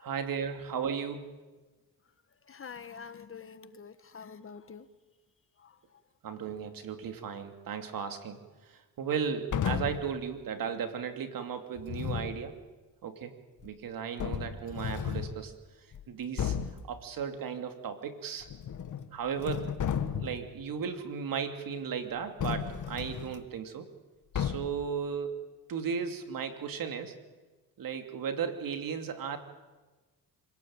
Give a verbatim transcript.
Hi there, how are you? Hi, I'm doing good. How about you? I'm doing absolutely fine. Thanks for asking. Well, as I told you that I'll definitely come up with new idea, okay? Because I know that whom I have to discuss these absurd kind of topics. However, like you will might feel like that, but I don't think so. So today's my question is like whether aliens are